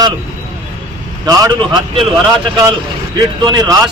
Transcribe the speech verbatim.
దాడులు, హత్యలు, అరాచకాలు వీటితోని రాష్ట్ర